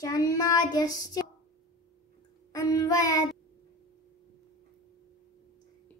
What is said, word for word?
जन्माद्यस्य अन्वयात्